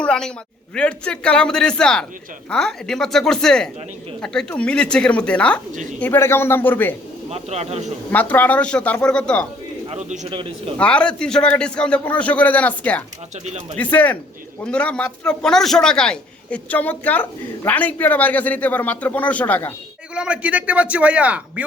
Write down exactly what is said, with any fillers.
Running red check colour মধ্যে racer, হ্যাঁ ডিম বাচ্চা করছে একটা একটু মিলি চেকের মধ্যে না। এই বেড়া কেমন দাম পড়বে? মাত্র আঠারোশো। মাত্র আঠারোশো। তারপরে কত? আরো দুইশো টাকা ডিসকাউন্ট। আরে তিনশো টাকা ডিসকাউন্ট দিয়ে পনেরোশো করে দেন আজকে। আচ্ছা দিলাম ভাই। দিছেন বন্ধুরা মাত্র পনেরোশো টাকায় এই চমৎকার রানিং পেয়ারা বাইরের কাছে নিতে পারো মাত্র পনেরোশো টাকা। এগুলো আমরা কি দেখতে পাচ্ছি ভাইয়া?